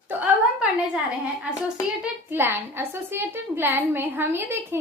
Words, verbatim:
तो अब हम पढ़ने जा रहे हैं एसोसिएटेड ग्लैंड। एसोसिएटेड ग्लैंड में हम ये देखेंगे